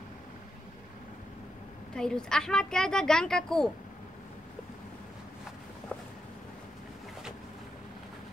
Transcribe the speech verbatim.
فيروز احمد كده جانكاكو.